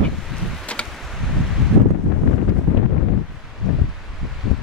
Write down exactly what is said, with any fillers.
(no speech)